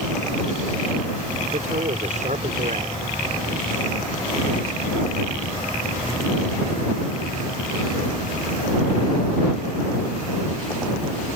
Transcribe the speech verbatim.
This hole is as sharp as they are.